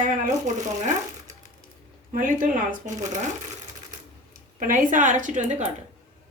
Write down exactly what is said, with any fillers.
தேவையான அளவு போட்டுக்கோங்க. மல்லித்தூள் நாலு ஸ்பூன் போடுறேன். இப்போ நைஸாக அரைச்சிட்டு வந்து காட்டுறேன்.